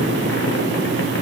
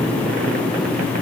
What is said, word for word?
(no speech)